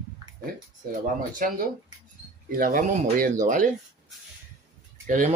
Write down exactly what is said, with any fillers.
¿Eh? Se lo vamos echando y la vamos moviendo, ¿vale? Queremos